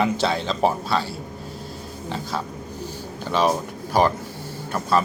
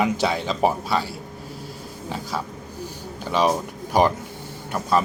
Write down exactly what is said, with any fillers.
มั่นใจและปลอดภัยนะครับเราถอดทำความ